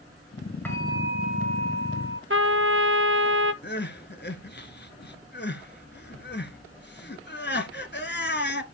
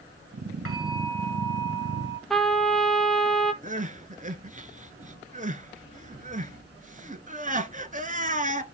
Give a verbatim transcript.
(no speech)